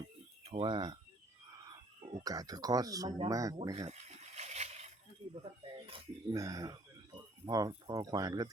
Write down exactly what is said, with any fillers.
เพราะว่าโอกาสจะคลอดสูงมากนะครับพ่อพ่อควานก็